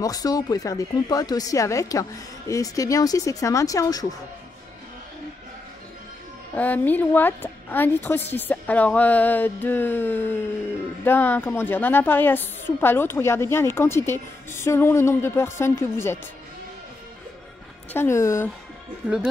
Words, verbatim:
morceaux, vous pouvez faire des compotes aussi avec. Et ce qui est bien aussi, c'est que ça maintient au chaud. Euh, mille watts, un litre six. Alors, euh, de d'un comment dire, d'un appareil à soupe à l'autre, regardez bien les quantités selon le nombre de personnes que vous êtes. Tiens, le, le